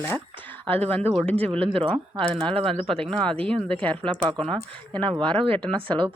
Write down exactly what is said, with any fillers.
அது வந்து ஒடிஞ்சு விழுந்துடும். அதனால் வந்து பார்த்திங்கன்னா அதையும் வந்து கேர்ஃபுல்லாக பார்க்கணும். ஏன்னா வரவு எட்டனா செலவு